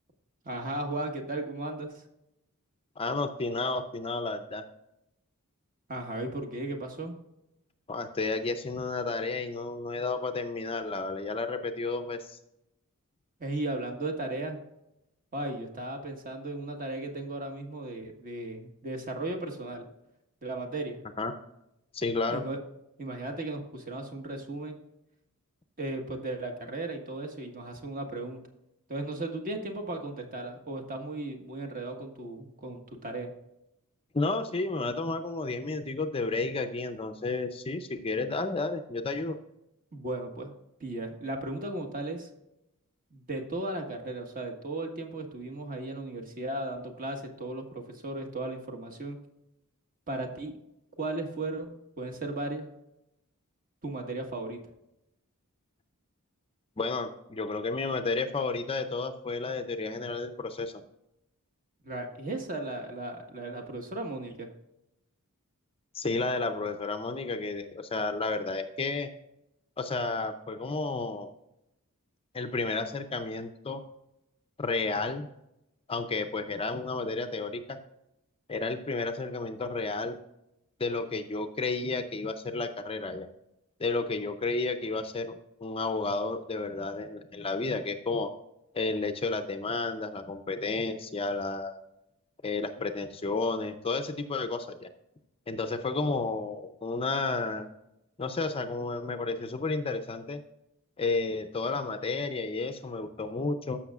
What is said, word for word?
Ajá, Juan, ¿qué tal? ¿Cómo andas? Ah, no, obstinado, obstinado, la verdad. Ajá, ¿y por qué? ¿Qué pasó? Ah, estoy aquí haciendo una tarea y no, no he dado para terminarla, ¿vale? Ya la he repetido dos veces. Ey, hablando de tareas, ay, yo estaba pensando en una tarea que tengo ahora mismo de, de- de desarrollo personal de la materia. Ajá. Sí, claro. Tengo- imagínate que nos pusieron a hacer un resumen eh, pues de la carrera y todo eso y nos hacen una pregunta. Entonces, no sé, ¿tú tienes tiempo para contestar o estás muy, muy enredado con tu, con tu tarea? No, sí, me va a tomar como diez minuticos de break aquí, entonces sí, si quieres, dale, dale, yo te ayudo. Bueno, pues, pilla. La pregunta como tal es de toda la carrera, o sea, de todo el tiempo que estuvimos ahí en la universidad dando clases, todos los profesores, toda la información, para ti, ¿cuáles fueron, pueden ser varias, tu materia favorita? Bueno, yo creo que mi materia favorita de todas fue la de teoría general del proceso. La, y esa, la, la, la, la profesora Mónica. Sí, la de la profesora Mónica, que, o sea, la verdad es que, o sea, fue como el primer acercamiento real, aunque pues era una materia teórica, era el primer acercamiento real de lo que yo creía que iba a ser la carrera ya, de lo que yo creía que iba a ser un abogado de verdad en, en la vida, que es como el hecho de las demandas, la competencia, la, eh, las pretensiones, todo ese tipo de cosas ya. Entonces fue como una, no sé, o sea, como me pareció súper interesante eh, toda la materia y eso, me gustó mucho.